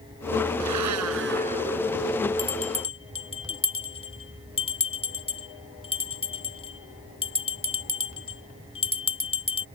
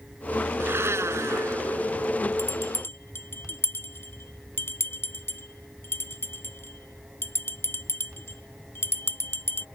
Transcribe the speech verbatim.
(no speech)